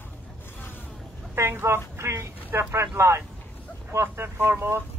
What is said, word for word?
things on three different lines. First and foremost,